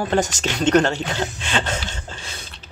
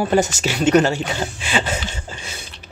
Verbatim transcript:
Pala sa screen, hindi ko nakita.